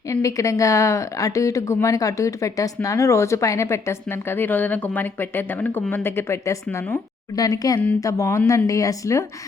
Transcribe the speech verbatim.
And ఇక్కడ ఇంగా అటు ఇటు గుమ్మానికి అటు ఇటు పెట్టేస్తున్నాను. రోజు పైనే పెట్టేస్తున్నాను కదా! ఈ రోజైనా గుమ్మానికి పెట్టేద్దామని గుమ్మం దగ్గర పెట్టేస్తున్నాను. చూడడానికి ఎంత బాగుందండి అసలు.